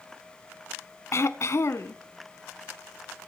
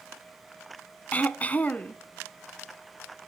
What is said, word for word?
(no speech)